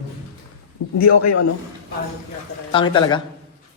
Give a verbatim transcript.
Hindi okay yung ano? Pangit talaga?